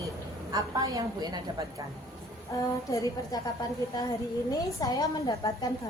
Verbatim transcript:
Apa yang Bu Ena dapatkan? Uh, dari percakapan kita hari ini, saya mendapatkan